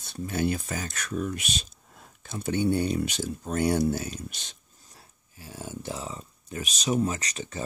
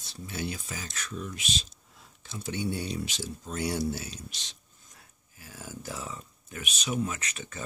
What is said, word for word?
manufacturers, company names, and brand names. And uh, there's so much to cover.